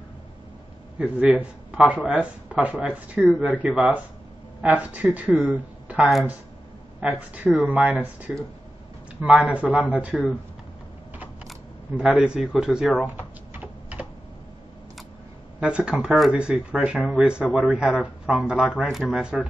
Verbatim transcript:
is this partial s, partial x two, that give us f twenty-two times x two minus two minus lambda two, and that is equal to zero. Let's compare this expression with uh, what we had from the Lagrangian method.